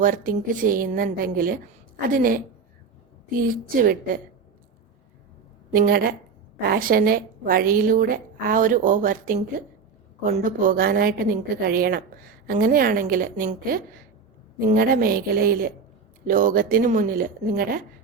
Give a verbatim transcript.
Over think ചെയ്യുന്നുണ്ടെങ്കിൽ അതിനെ തിരിച്ചുവിട്ട് നിങ്ങളുടെ പാഷൻ്റെ വഴിയിലൂടെ ആ ഒരു ഓവർ തിങ്ക് കൊണ്ടുപോകാനായിട്ട് നിങ്ങൾക്ക് കഴിയണം. അങ്ങനെയാണെങ്കിൽ നിങ്ങൾക്ക് നിങ്ങളുടെ മേഖലയിൽ ലോകത്തിന് മുന്നിൽ നിങ്ങളുടെ